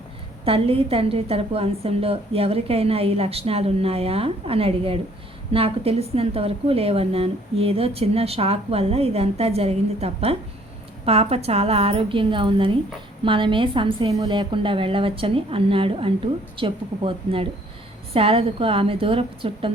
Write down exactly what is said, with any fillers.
తల్లి తండ్రి తరపు అంశంలో ఎవరికైనా ఈ లక్షణాలు ఉన్నాయా అని అడిగాడు. నాకు తెలిసినంత వరకు లేవన్నాను. ఏదో చిన్న షాక్ వల్ల ఇదంతా జరిగింది తప్ప పాప చాలా ఆరోగ్యంగా ఉందని, మనమే సంశయము లేకుండా వెళ్ళవచ్చని అన్నాడు అంటూ చెప్పుకుపోతున్నాడు. శారదకు ఆమె దూరపు చుట్టం